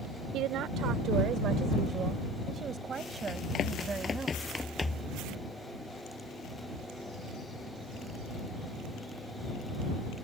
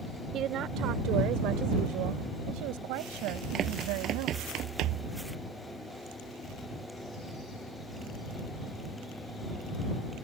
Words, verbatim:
He did not talk to her as much as usual, and she was quite sure he was very ill.